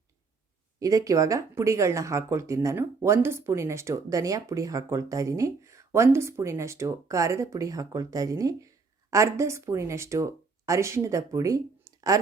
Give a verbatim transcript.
ಇದಕ್ಕಿವಾಗ ಪುಡಿಗಳನ್ನ ಹಾಕ್ಕೊಳ್ತೀನಿ ನಾನು. ಒಂದು ಸ್ಪೂನಿನಷ್ಟು ಧನಿಯಾ ಪುಡಿ ಹಾಕ್ಕೊಳ್ತಾ ಇದ್ದೀನಿ, ಒಂದು ಸ್ಪೂನಿನಷ್ಟು ಖಾರದ ಪುಡಿ ಹಾಕ್ಕೊಳ್ತಾ ಇದ್ದೀನಿ, ಅರ್ಧ ಸ್ಪೂನಿನಷ್ಟು ಅರಿಶಿಣದ ಪುಡಿ,